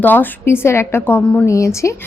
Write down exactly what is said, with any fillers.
দশ পিসের একটা কম্বো নিয়েছি।